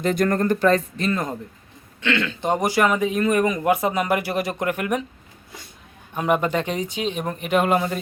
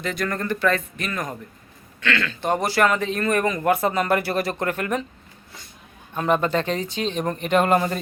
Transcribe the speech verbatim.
ওদের জন্য কিন্তু প্রাইস ভিন্ন হবে। তো অবশ্যই আমাদের ইমো এবং হোয়াটসঅ্যাপ নাম্বারে যোগাযোগ করে ফেলবেন। আমরা আবার দেখিয়ে দিচ্ছি, এবং এটা হলো আমাদের